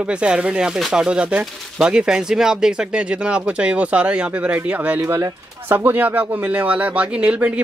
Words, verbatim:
रुपये से hair band यहाँ पे स्टार्ट हो जाते हैं। बाकी फैंसी में आप देख सकते हैं जितना आपको चाहिए वो सारा यहाँ पे वैरायटी अवेलेबल है, सब कुछ यहाँ पे आपको मिलने वाला है। बाकी नेल पेंट की